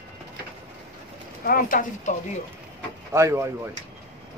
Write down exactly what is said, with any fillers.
انا بتاعتي في التقدير. ايوه ايوه ايوه